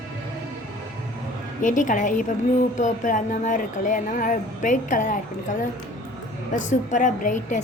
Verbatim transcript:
Eddy colour இப்போ blue purple அந்த மாதிரி இருக்குல்லையே அந்த மாதிரி பிரைட் கலர் ஆட் பண்ணிக்கோங்க. இப்போ சூப்பராக பிரைட்